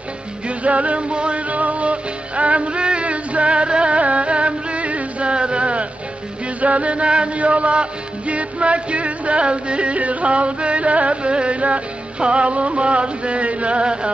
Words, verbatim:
Güzelim buyruğu emri zere, emri zere. Güzelinen yola gitmek güzeldir. Hal böyle böyle, halım arz eyle.